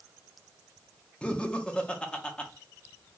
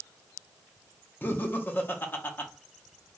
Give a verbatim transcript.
(no speech)